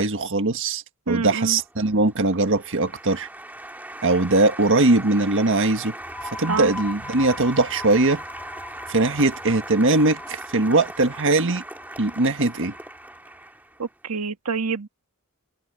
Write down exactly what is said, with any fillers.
عايزه خالص، او ده امم. حاسس ان انا ممكن اجرب فيه اكتر، او ده قريب من اللي انا عايزه. فتبدأ اه. الدنيا توضح شوية في ناحية اهتمامك في الوقت الحالي ناحية ايه. اوكي طيب.